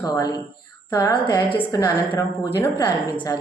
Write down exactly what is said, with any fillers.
చేసుకోవాలి. తోరణాలు తయారు చేసుకున్న అనంతరం పూజను ప్రారంభించాలి.